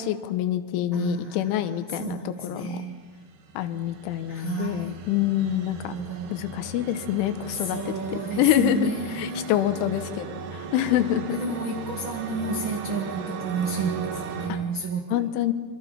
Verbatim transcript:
しいコミュニティに行けないみたいなところもあるみたいなんで、うん、なんか難しいですね、子育てって人事ですけどでも甥っ子さんの成長も楽しみですね。本当に